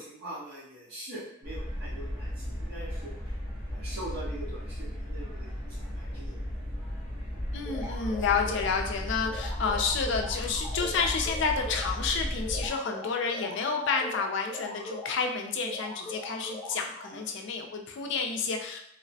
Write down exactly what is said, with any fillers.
情况呢也是没有太多的担心，应该是呃受到这个短视频的这个影响还是有的。嗯嗯，了解了解。那呃是的，就是就算是现在的长视频，其实很多人也没有办法完全的就开门见山直接开始讲，可能前面也会铺垫一些